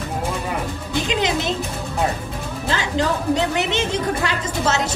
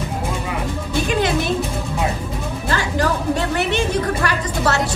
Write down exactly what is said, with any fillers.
You can hit me. Hard. Not, no, maybe you could practice the body